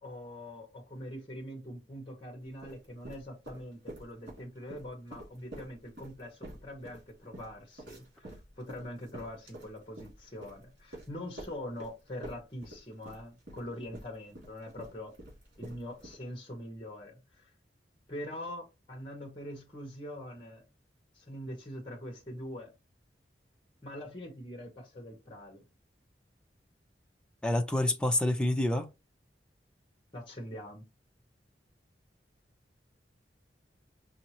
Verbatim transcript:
ho, ho come riferimento un punto cardinale che non è esattamente quello del Tempio delle Bod, ma obiettivamente il complesso potrebbe anche trovarsi, potrebbe anche trovarsi in quella posizione. Non sono ferratissimo eh, con l'orientamento, non è proprio il mio senso migliore, però andando per esclusione sono indeciso tra queste due, ma alla fine ti direi Passo dei Prali. È la tua risposta definitiva? L'accendiamo.